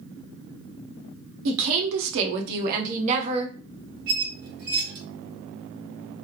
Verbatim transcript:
He came to stay with you and he never...